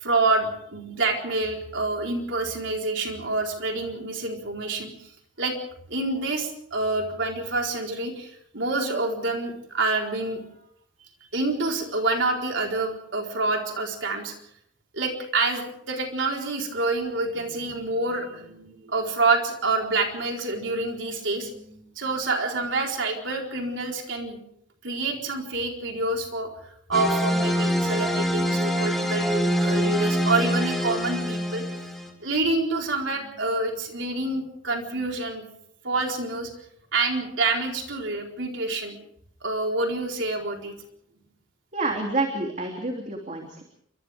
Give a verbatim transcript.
fraud, blackmail, uh, impersonation, or spreading misinformation. Like in this uh, twenty-first century, most of them are being into s- one or the other uh, frauds or scams. Like as the technology is growing, we can see more uh, frauds or blackmails during these days. So, so somewhere cyber criminals can create some fake videos for of maybe celebrities, political uh, leaders, or even the common people, leading to somewhere uh, it's leading confusion, false news, and damage to reputation. Uh, what do you say about this? Yeah, exactly. I agree with your points.